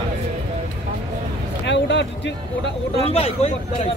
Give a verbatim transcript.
ওটা ওটা ওটা ভাই কই